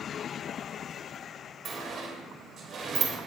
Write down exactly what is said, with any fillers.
(no speech)